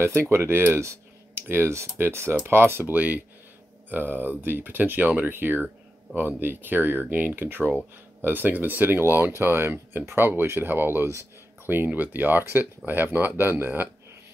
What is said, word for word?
I think what it is, is it's uh, possibly uh, the potentiometer here on the carrier gain control. Uh, this thing's been sitting a long time and probably should have all those cleaned with the Oxit. I have not done that.